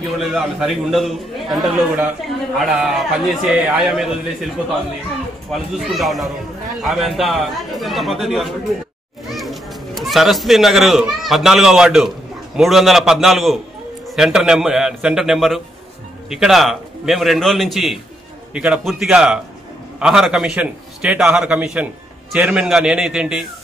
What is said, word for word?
ఇవ్వలేదు, ఆమె సరిగ్గా ఉండదు, సెంటర్లో కూడా ఆడ పనిచేసే ఆయా మీద వదిలేసి వెళ్ళిపోతా ఉంది, వాళ్ళు చూసుకుంటా ఉన్నారు. ఆమె అంతా ఎంత పద్ధతి కాదు. సరస్వతి నగర్ పద్నాలుగో వార్డు మూడు వందల పద్నాలుగు సెంటర్ నెంబర్ సెంటర్ నెంబరు ఇక్కడ మేము రెండు రోజుల నుంచి ఇక్కడ పూర్తిగా ఆహార కమిషన్, స్టేట్ ఆహార కమిషన్ చైర్మన్గా నేనైతేంటి